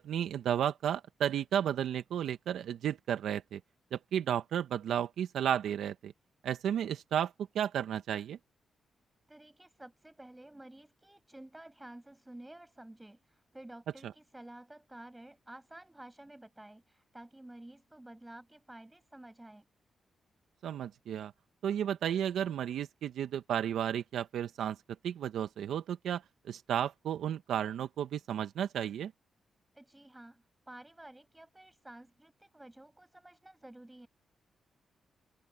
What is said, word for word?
अपनी दवा का तरीका बदलने को लेकर जिद कर रहे थे, जबकि डॉक्टर बदलाव की सलाह दे रहे थे। ऐसे में स्टाफ को क्या करना चाहिए? तो देखिए, सबसे पहले मरीज की चिंता ध्यान से सुने और समझे। फिर डॉक्टर अच्छा। की सलाह का कारण आसान भाषा में बताएं ताकि मरीज को बदलाव के फायदे समझ आए। समझ गया। तो ये बताइए, अगर मरीज़ की ज़िद पारिवारिक या फिर सांस्कृतिक वजह से हो, तो क्या स्टाफ को उन कारणों को भी समझना चाहिए? जी हाँ, पारिवारिक या फिर सांस्कृतिक वजहों को समझना जरूरी है।